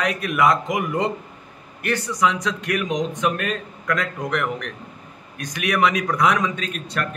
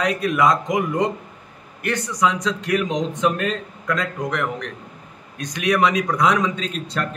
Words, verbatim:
है कि लाखों लोग इस सांसद खेल महोत्सव में कनेक्ट हो गए होंगे, इसलिए माननीय प्रधानमंत्री की इच्छा